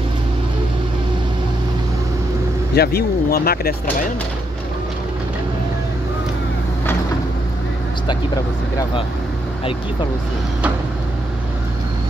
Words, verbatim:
Já viu uma máquina dessa trabalhando? Está aqui para você gravar. Aqui para você.